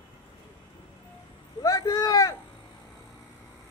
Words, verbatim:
Lady!